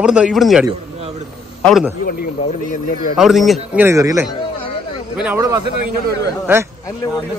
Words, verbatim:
അവിടുന്ന് ഇവിടുന്ന് ചാടിയോ? അവിടുന്ന് അവിടുന്ന് ഇങ്ങനെ കയറി അല്ലേ? ഏഹ്